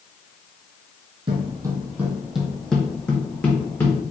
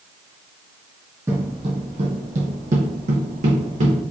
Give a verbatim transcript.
(no speech)